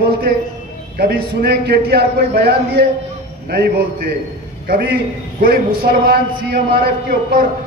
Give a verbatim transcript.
बोलते, कभी सुने केटीआर कोई बयान दिए, नहीं बोलते। कभी कोई मुसलमान सीएम आरएफ के ऊपर